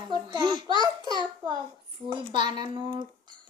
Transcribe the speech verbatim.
ফুল বানানোর